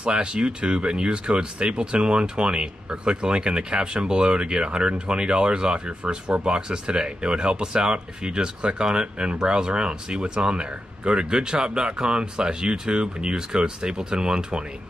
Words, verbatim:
slash YouTube and use code Stapleton one twenty, or click the link in the caption below to get one hundred twenty dollars off your first four boxes today. It would help us out if you just click on it and browse around, see what's on there. Go to goodchop dot com slash YouTube and use code Stapleton one twenty.